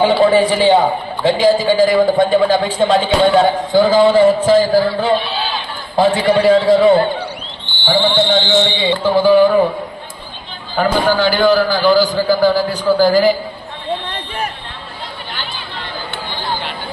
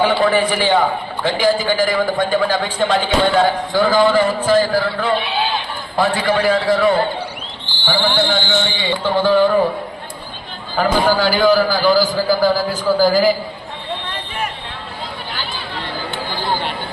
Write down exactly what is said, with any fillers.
ಬಾಗಲಕೋಟೆ ಜಿಲ್ಲೆಯ ಗಣ್ಯಾತಿ ಗಣ್ಯರಿಗೆ ಒಂದು ಪಂದ್ಯವನ್ನು ಅಪೇಕ್ಷೆ ಮಾಡಲಿಕ್ಕೆ ಬಂದಿದ್ದಾರೆ. ಸ್ವರ್ಗಾವದ ಉತ್ಸಾಹಿತರರು ಮಾಜಿ ಕಬಡ್ಡಿ ಆಟಗಾರರು ಹನುಮಂತನ ಅಡಿವೆ ಅವರಿಗೆ ಮೊದಲವರು ಹನುಮಂತನ ಅಡಿವೆ ಅವರನ್ನ ಗೌರವಿಸಬೇಕಂತ ವಿನಂತಿಸ್ಕೊತಾ ಇದ್ದೀನಿ.